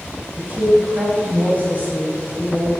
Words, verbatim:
E que ele vai noiselessly, you know,